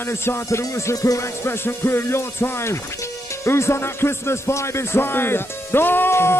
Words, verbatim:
Let's chant to the Whistle Crew Expression Crew, your time. Who's on that Christmas vibe inside? No!